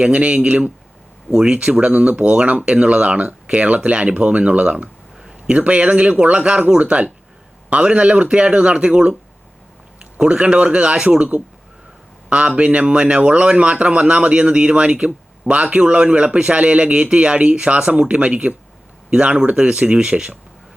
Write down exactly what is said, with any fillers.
എങ്ങനെയെങ്കിലും ഒഴിച്ചിവിടെ നിന്ന് പോകണം എന്നുള്ളതാണ് കേരളത്തിലെ അനുഭവം എന്നുള്ളതാണ്. ഇതിപ്പോൾ ഏതെങ്കിലും കൊള്ളക്കാർക്ക് കൊടുത്താൽ അവർ നല്ല വൃത്തിയായിട്ട് നടത്തിക്കോളും, കൊടുക്കേണ്ടവർക്ക് കാശ് കൊടുക്കും, ആ പിന്നെ പിന്നെ ഉള്ളവൻ മാത്രം വന്നാൽ മതിയെന്ന് തീരുമാനിക്കും, ബാക്കിയുള്ളവൻ വിളപ്പിശാലയിലെ ഗേറ്റ് ചാടി ശ്വാസം മുട്ടി മരിക്കും. ഇതാണ് ഇവിടുത്തെ സ്ഥിതിവിശേഷം.